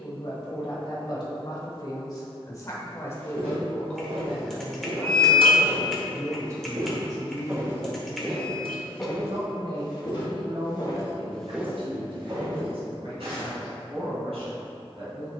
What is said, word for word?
people who have poured out their blood on the battlefields and sacrificed the available oxygen and respiratory equipment in order to increase immunity and resistance will not make any longer in attitude, indifference and breaking out war on Russia, but will